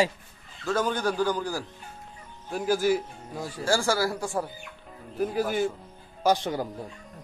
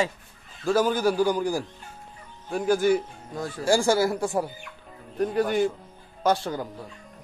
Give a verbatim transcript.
দুটা মুরগি দেন দুটা মুরগি দেন তিন কেজি নয়শো দেন স্যার এখন তো স্যার তিন কেজি পাঁচশো গ্রাম